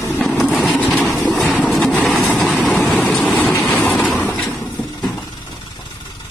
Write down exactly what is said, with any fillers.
(no speech)